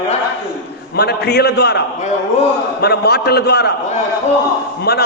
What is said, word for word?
మన క్రియల ద్వారా, మన మాటల ద్వారా, మన